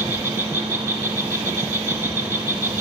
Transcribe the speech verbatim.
(no speech)